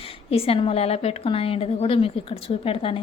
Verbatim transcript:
ఈ సన్మూల ఎలా పెట్టుకున్నాను ఏంటిది కూడా మీకు ఇక్కడ చూపెడతాను.